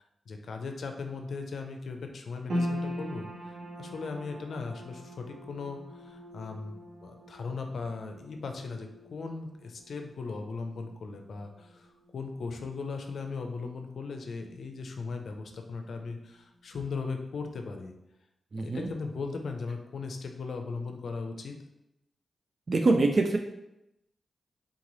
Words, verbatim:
যে কাজের চাপের মধ্যে যে আমি কিভাবে সময় ম্যানেজমেন্টটা করব, আসলে আমি এটা না আসলে সঠিক কোনো আম আ ধারণা বা ই পাচ্ছি না যে কোন স্টেপগুলো অবলম্বন করলে বা কোন কৌশলগুলো আসলে আমি অবলম্বন করলে যে এই যে সময় ব্যবস্থাপনাটা আমি সুন্দরভাবে করতে পারি। হু, হু। এটা কি আপনি বলতে পারেন যে আমার কোন স্টেপগুলো অবলম্বন করা উচিত? দেখুন এক্ষেত্রে